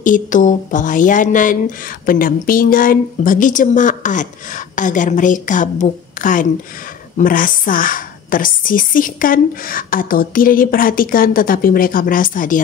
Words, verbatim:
itu pelayanan, pendampingan bagi jemaat agar mereka bukan merasa tersisihkan atau tidak diperhatikan, tetapi mereka merasa